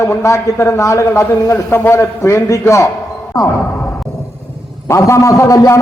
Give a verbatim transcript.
ഉണ്ടാക്കി തരുന്ന ആളുകൾ അത് നിങ്ങൾ ഇഷ്ടം പോലെ പേന്തിക്കോ. മാസാമാസ കല്യാണം